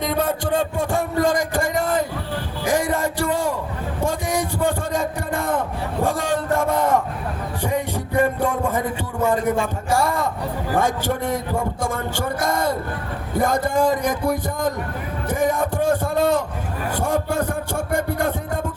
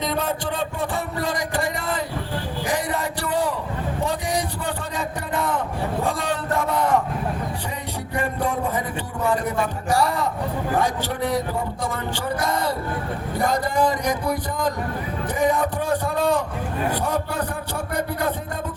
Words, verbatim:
নির্বাচনের প্রথম লড়াই নাই এই রাজ্য পঁচিশ বছর একটা না ভগল দাবা সেই সিপিএম দল বাহিনী চুরমার্গে না থাকা রাজ্য বর্তমান সরকার দুই হাজার একুশ সাল যে আঠারো সাল সব পেশার সব বিকাশিত